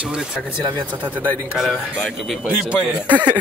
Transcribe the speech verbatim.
Ce urât, ți-a găsit la viața ta, te dai din calea mea. Dai că bine pe centură.